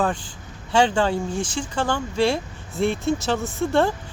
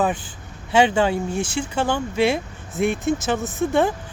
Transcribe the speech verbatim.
var. Her daim yeşil kalan ve zeytin çalısı da